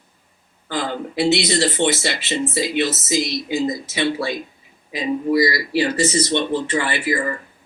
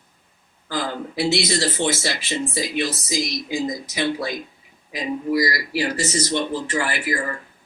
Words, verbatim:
Um, and these are the four sections that you'll see in the template, and where, you know, this is what will drive your